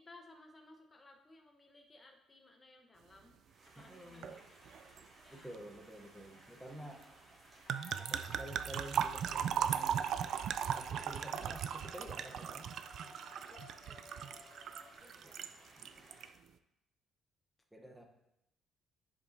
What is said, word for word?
Kita sama-sama suka lagu yang memiliki arti makna yang dalam. Betul, betul, betul. Ya, karena sekali-sekali beda lah.